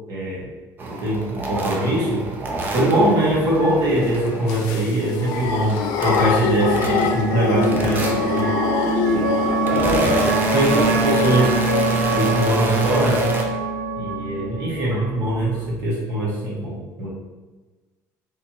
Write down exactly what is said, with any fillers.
é, tem um compromisso, foi bom, né? Foi bom ter essa conversa aí, é sempre bom trocar essa ideia desse negócio, né? E, enfim, é muito bom, né? Você ter essa conversa assim com